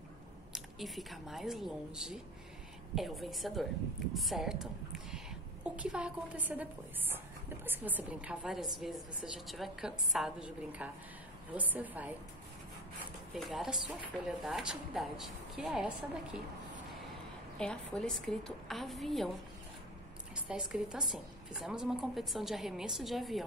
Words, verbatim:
e ficar mais longe é o vencedor, certo? O que vai acontecer depois? Depois que você brincar várias vezes, você já estiver cansado de brincar, você vai pegar a sua folha da atividade, que é essa daqui. É a folha escrito avião. Está escrito assim: fizemos uma competição de arremesso de avião